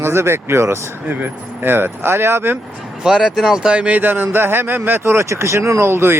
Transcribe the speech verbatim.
Hızı bekliyoruz. Evet. Evet. Ali abim Fahrettin Altay Meydanı'nda hemen metro çıkışının olduğu yer.